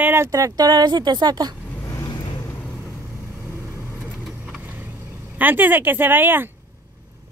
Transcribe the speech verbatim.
Era el tractor a ver si te saca. Antes de que se vaya.